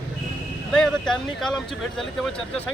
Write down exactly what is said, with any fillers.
नाही, आता त्यांनी काल आमची भेट झाली तेव्हा चर्चा